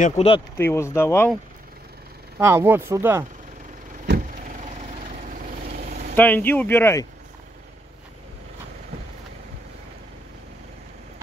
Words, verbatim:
Я куда ты его сдавал? А, вот сюда. Тань, иди убирай.